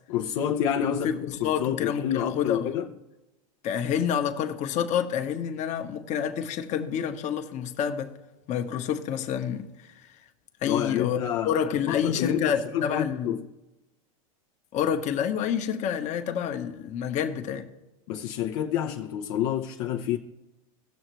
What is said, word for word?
كورسات يعني قصدك؟ في كورسات كورسات وكده ممكن وشغل اكتر اخدها، وكده. تأهلني على الأقل كورسات، اه تأهلني إن أنا ممكن أقدم في شركة كبيرة إن شاء الله في المستقبل، مايكروسوفت مثلا، اه أي يعني انت أوراكل، أي مخطط ان انت شركة تشتغل في تبع ال- مايكروسوفت. أوراكل، أيوة أي شركة اللي هي تبع المجال بتاعي. بس الشركات دي عشان توصل لها وتشتغل فيها